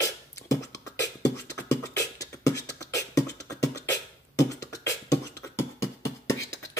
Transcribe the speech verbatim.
(no speech)